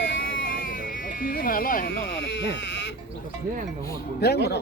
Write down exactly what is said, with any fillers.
ที่ที่หาร้อยหันน้องเอาเนี่ยแพงหมด